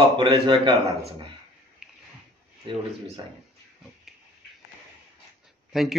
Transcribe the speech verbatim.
वापरल्याशिवाय कळणारच नाही, एवढंच मी सांगेन. थँक्यू.